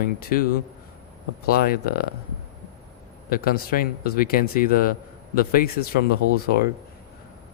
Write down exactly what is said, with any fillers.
going to apply the the constraint. As we can see, the the face is from the whole sword.